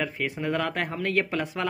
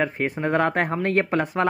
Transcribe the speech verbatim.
Face नजर आता है। हमने ये प्लस वाला